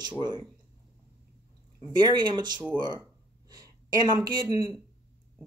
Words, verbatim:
Surely. Very immature. And I'm getting